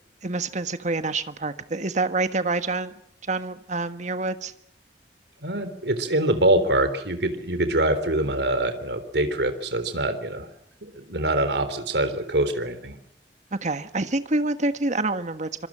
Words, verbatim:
It must have been Sequoia National Park. Is that right there by John John um, Muir Woods? Uh, it's in the ballpark. You could you could drive through them on a you know day trip, so it's not you know they're not on opposite sides of the coast or anything. Okay, I think we went there too. I don't remember. It's been